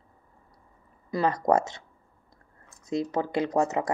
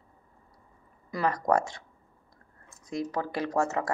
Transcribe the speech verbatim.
más cuatro, ¿sí? Porque el cuatro acá